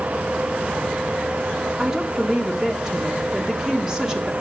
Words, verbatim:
I don't believe a bit, Tilly, that the King's such a bad